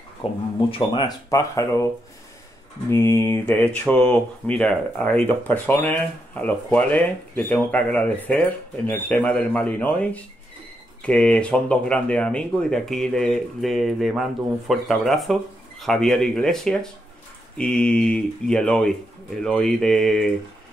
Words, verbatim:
con mucho más pájaros, ni de hecho, mira, hay dos personas a los cuales le tengo que agradecer en el tema del Malinois, que son dos grandes amigos, y de aquí le, le, le mando un fuerte abrazo, Javier Iglesias y, y Eloy, Eloy de,